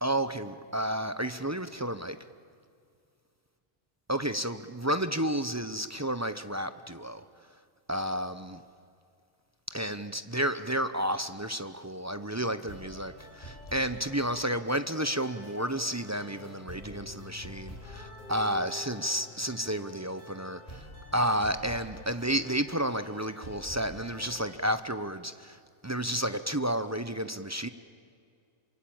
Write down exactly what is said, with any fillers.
Oh, okay. Uh, are you familiar with Killer Mike? Okay, so Run the Jewels is Killer Mike's rap duo. Um, and they're they're awesome. They're so cool. I really like their music. And to be honest, like I went to the show more to see them even than Rage Against the Machine, uh, since since they were the opener. Uh, and and they, they put on like a really cool set. And then there was just like afterwards, there was just like a two hour Rage Against the Machine